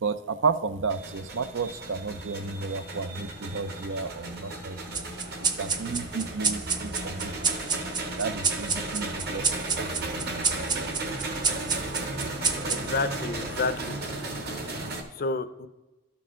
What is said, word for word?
But apart from that, your smartwatch cannot do any miracle, I think, without you or not helping. It can only give you information. That is basically the purpose of the smartwatch. Exactly, exactly. So